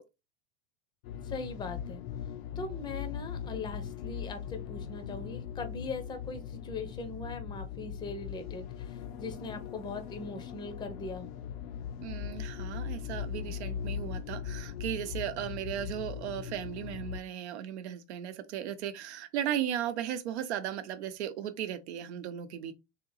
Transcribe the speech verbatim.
सही बात है। तो मैं ना लास्टली आपसे पूछना चाहूँगी, कभी ऐसा कोई सिचुएशन हुआ है माफ़ी से रिलेटेड जिसने आपको बहुत इमोशनल कर दिया हो? उम, हाँ, ऐसा अभी रिसेंट में ही हुआ था कि जैसे अ, मेरे जो अ, फैमिली मेंबर हैं और जो मेरे हस्बैंड हैं, सबसे जैसे लड़ाइयाँ और बहस बहुत ज़्यादा मतलब जैसे होती रहती है हम दोनों के बीच।